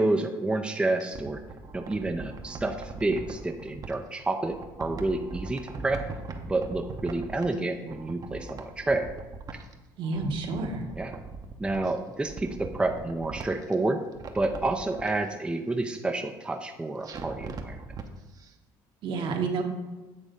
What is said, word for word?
or orange zest, or you know, even uh, stuffed figs dipped in dark chocolate are really easy to prep, but look really elegant when you place them on a tray. Yeah, I'm sure. Yeah. Now, this keeps the prep more straightforward, but also adds a really special touch for a party environment. Yeah, I mean, the